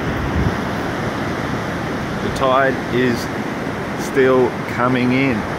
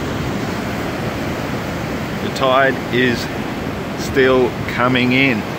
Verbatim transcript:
The tide is still coming in.